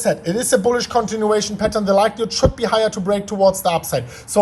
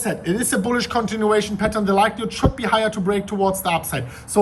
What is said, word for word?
It is a bullish continuation pattern. The likelihood should be higher to break towards the upside. So